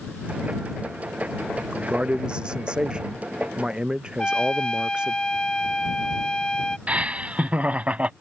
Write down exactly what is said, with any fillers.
Regarded as a sensation, my image has all the marks of...